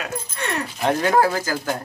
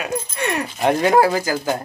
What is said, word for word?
Husband wife में चलता है।